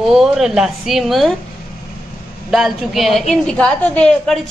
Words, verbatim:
और लस्सी में डाल चुके हैं। इन दिखा तो दे कड़ी